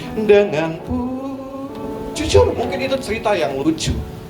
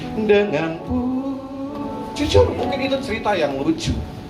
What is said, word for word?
denganku. Jujur, mungkin itu cerita yang lucu.